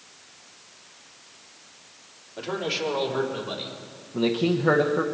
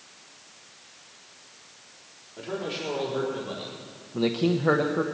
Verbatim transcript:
When the king heard of her